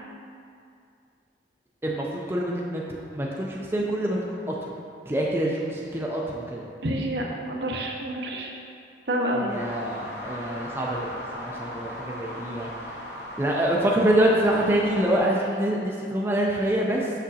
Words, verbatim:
المفروض كل ما ت- ما ت- ما تكونش كفايه، كل ما تكون اطول، تلاقيها كده جوسي كده اطول كده. ماشي، لا مقدرش مقدرش، صعب أوي يعني. آه، آه، صعبه جدا، صعبه صعبه حاجه زي دي يعني. لا، بفكر في دلوقتي صراحه تاني، اللي هو عايز نسيب هم عليها شويه بس